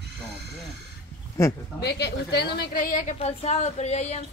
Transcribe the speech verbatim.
Ve que usted no me creía que para el sábado, pero yo ya